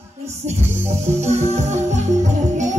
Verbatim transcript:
(no speech)